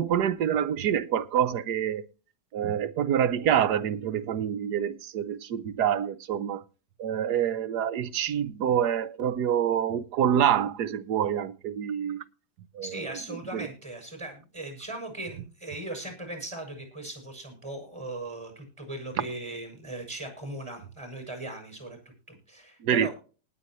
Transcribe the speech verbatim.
La componente della cucina è qualcosa che eh, è proprio radicata dentro le famiglie del, del sud Italia, insomma. Eh, è la, il cibo è proprio un collante, se vuoi, anche di... Eh, sì, assolutamente. Di... assolutamente. Eh, diciamo che eh, io ho sempre pensato che questo fosse un po' uh, tutto quello che eh, ci accomuna a noi italiani, soprattutto. Però,